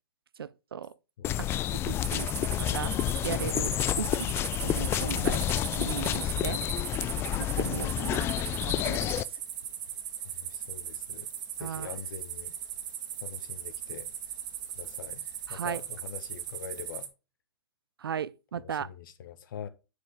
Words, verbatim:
ちょっとまたやれるそうです。ぜひ安全に楽しんできてください。はい。またお話伺えればはい。また楽しみにしてます。はい。